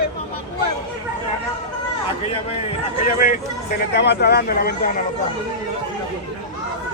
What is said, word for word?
Aquella vez, aquella vez se le estaba dando en la ventana a los padres.